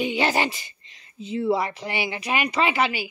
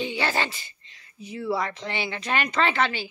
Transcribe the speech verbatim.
He isn't! You are playing a giant prank on me!